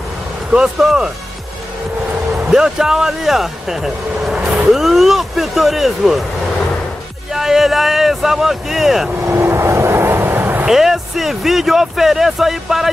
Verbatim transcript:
Gostou? Deu tchau ali, ó. Loop Turismo. E aí, ele aí, essa boquinha. Esse vídeo eu ofereço aí para